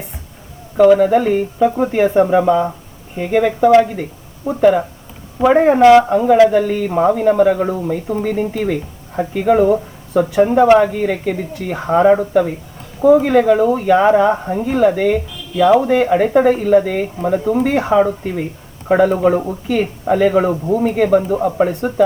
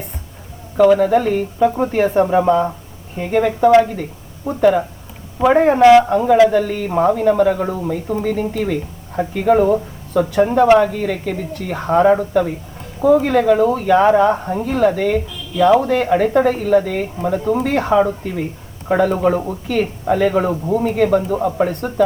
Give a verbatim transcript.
ಕವನದಲ್ಲಿ ಪ್ರಕೃತಿಯ ಸಂಭ್ರಮ ಹೇಗೆ ವ್ಯಕ್ತವಾಗಿದೆ? ಉತ್ತರ: ಒಡೆಯನ ಅಂಗಳದಲ್ಲಿ ಮಾವಿನ ಮರಗಳು ಮೈತುಂಬಿ ನಿಂತಿವೆ. ಹಕ್ಕಿಗಳು ಸ್ವಚ್ಛಂದವಾಗಿ ರೆಕ್ಕೆ ಬಿಚ್ಚಿ ಹಾರಾಡುತ್ತವೆ. ಕೋಗಿಲೆಗಳು ಯಾರ ಹಂಗಿಲ್ಲದೆ ಯಾವುದೇ ಅಡೆತಡೆ ಇಲ್ಲದೆ ಮನತುಂಬಿ ಹಾಡುತ್ತಿವೆ. ಕಡಲುಗಳು ಉಕ್ಕಿ ಅಲೆಗಳು ಭೂಮಿಗೆ ಬಂದು ಅಪ್ಪಳಿಸುತ್ತಾ